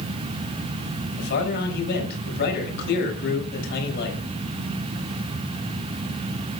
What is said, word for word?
The farther on he went, the brighter and clearer grew the tiny light.